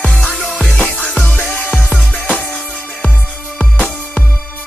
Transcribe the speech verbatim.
(no speech)